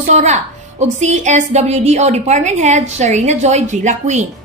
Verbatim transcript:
Sora ug C S W D O Department Head Sharina Joy G. Laquin.